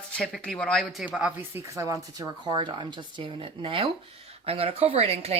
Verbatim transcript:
typically what I would do, but obviously because I wanted to record it, I'm just doing it now. I'm going to cover it in cling.